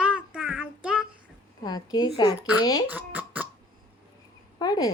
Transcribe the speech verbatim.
കാക്കേ കാക്കേ പാട്.